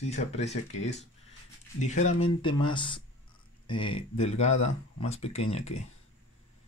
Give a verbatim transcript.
sí se aprecia que es ligeramente más eh, delgada, más pequeña que,